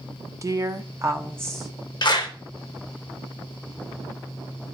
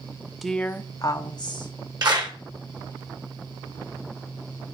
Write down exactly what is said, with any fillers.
Dear Alice,